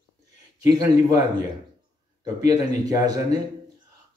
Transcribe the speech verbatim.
Και είχαν λιβάδια, τα οποία τα νοικιάζανε